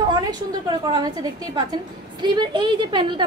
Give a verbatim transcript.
অনেক সুন্দর করে করা হয়েছে, দেখতেই পাচ্ছেন। স্লিভের এই যে প্যানেলটা